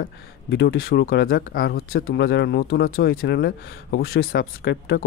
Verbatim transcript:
ভিডিওটি শুরু করা যাক। আর হচ্ছে তোমরা যারা নতুন আছো এই চ্যানেলে অবশ্যই সাবস্ক্রাইবটা